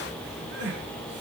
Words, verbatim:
(no speech)